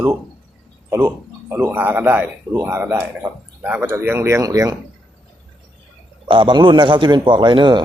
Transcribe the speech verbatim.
ทะลุทะลุทะลุหากันได้ทะลุหากันได้นะครับน้ำก็จะเลี้ยงเลี้ยงเลี้ยงบางรุ่นนะครับที่เป็นปลอกไลเนอร์